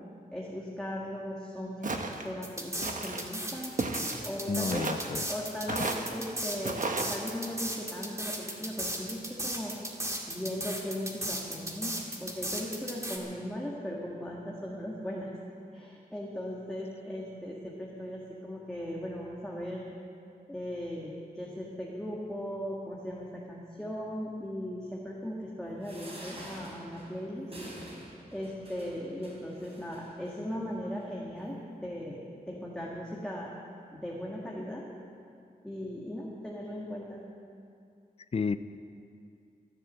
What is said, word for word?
Es buscarlo, son todas las o tal vez, o tal vez, este, tal vez no me dice tanto la película, pero sí estoy como viendo qué es la situación, ¿no? Porque hay películas como muy malas, pero con bandas sonoras buenas. Entonces, este, siempre estoy así como que, bueno, vamos a ver eh, qué es este grupo, cómo se llama esta canción, y siempre como que estoy añadiendo a, a una playlist. Este, y entonces nada, es una manera genial de, de encontrar música de buena calidad y, y no, tenerlo en cuenta. Sí,